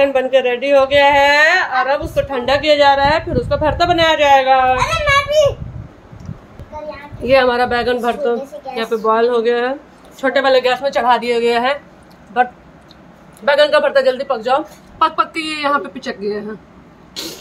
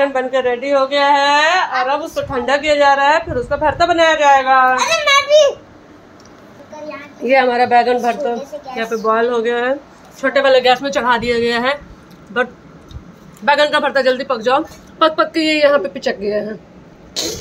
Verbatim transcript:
बनकर रेडी हो गया है और अब उसको ठंडा किया जा रहा है, फिर उसका भरता बनाया जाएगा। ये हमारा बैगन भरता यहाँ पे बॉयल हो गया है, छोटे वाले गैस में चढ़ा दिया गया है, बट बैगन का भरता जल्दी पक जाओ, पक पक के ये यहाँ पे पिचक गया है।